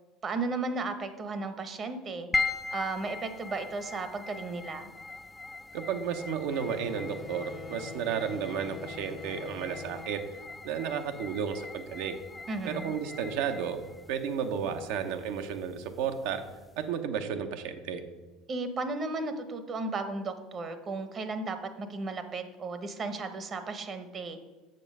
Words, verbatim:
Paano naman naapektuhan ng pasyente? Ah, may epekto ba ito sa paggaling nila? Kapag mas maunawain ng doktor, mas nararamdaman ng pasyente ang malasakit na nakakatulong sa paggaling. Pero Mhm. kung distansyado, pwedeng mabawasan ng emosyonal na suporta at motibasyon ng pasyente. Eh, paano naman natututo ang bagong doktor kung kailan dapat maging malapit o distansyado sa pasyente?